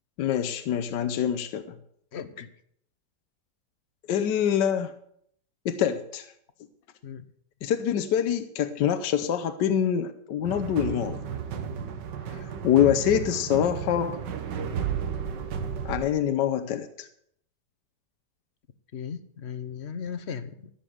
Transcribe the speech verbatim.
ماشي، ماشي، ما عنديش أي مشكلة. أوكي. ال التالت. إمم. التالت بالنسبة لي كانت مناقشة الصراحة بين رونالدو ونيمار، ورسيت الصراحة على إن نيمار هو التالت. أوكي. يعني يعني أنا فاهم.